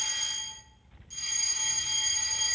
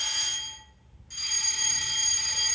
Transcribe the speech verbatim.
(no speech)